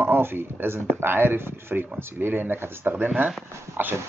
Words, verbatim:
اه في لازم تبقى عارف الفريكونسي. ليه؟ لانك هتستخدمها عشان